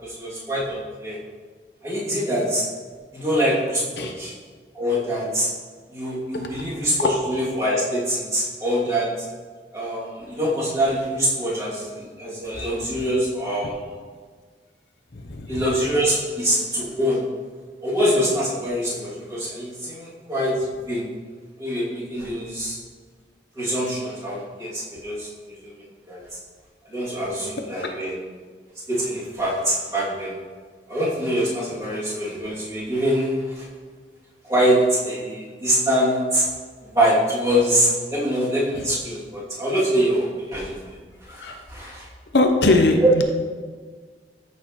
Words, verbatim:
was quite unclear. Are you saying that you don't like wristwatch, or that you, you believe wristwatch is only for aesthetics, or that um, you don't consider wristwatch as, as a luxurious um, a luxurious piece to own? Or what's your stance about wristwatch? Because it seemed quite big when you were making those presumptions. I would guess you're just presuming that. I don't want to assume that you were stating a fact back then. I want to know your stance about wristwatch because you were giving quite a distant vibe towards, let me know, let me explain, but I would love to hear your opinion. Okay.